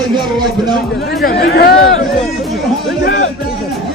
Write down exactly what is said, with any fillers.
جربنا